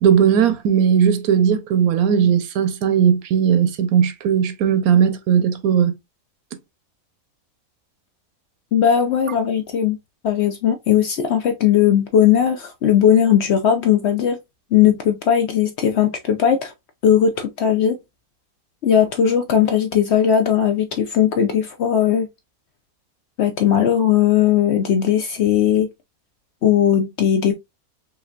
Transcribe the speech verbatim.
de bonheur, mais juste dire que voilà, j'ai ça, ça, et puis euh, c'est bon, je peux, je peux me permettre euh, d'être heureux. Bah ouais, la vérité, t'as raison. Et aussi, en fait, le bonheur, le bonheur durable, on va dire, ne peut pas exister. Enfin, tu peux pas être heureux toute ta vie. Il y a toujours, comme t'as dit, des aléas dans la vie qui font que des fois, euh, bah, t'es malheureux, des décès ou des, des